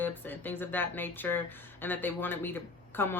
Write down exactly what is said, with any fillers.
and things of that nature, and that they wanted me to come